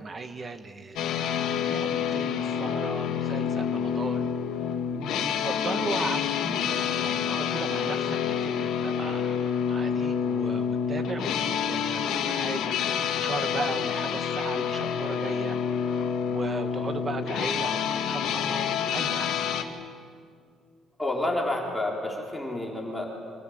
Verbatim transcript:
معايا لفيلم السهرة مسلسل رمضان اتفضلوا يا عم اتفضلوا مع نفسك الفيلم ده مع مع دي و- وتتابع وتشوف فشار بقى والحاجة الساعة المشمرة جاية و- وتقعدوا بقى كعيلة تضحكوا مع بعض أي أحسن. والله انا ب- ب- بشوف ان لما